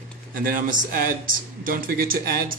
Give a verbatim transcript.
And then I must add, don't forget to add